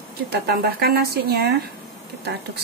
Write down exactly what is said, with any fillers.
Kita tambahkan nasinya, kita aduk